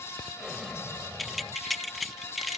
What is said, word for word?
(no speech)